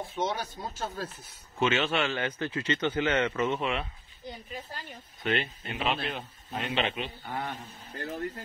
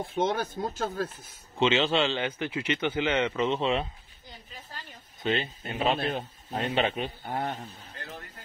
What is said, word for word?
Flores muchas veces. Curioso, a este Chuchito sí le produjo, ¿verdad? En tres años. Sí, bien rápido, ahí en Veracruz. Ah, pero dicen